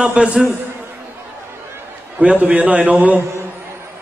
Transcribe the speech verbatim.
Person, cuidado bien, no, no.